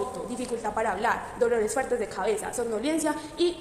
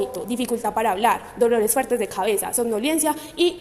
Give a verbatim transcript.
Difficultad para hablar, dolores fuertes de cabeza, somnolencia y